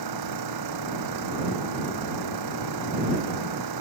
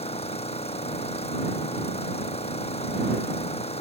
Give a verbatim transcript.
(no speech)